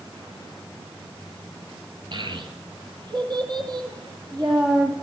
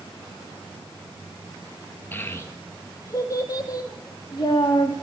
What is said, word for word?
Yeah,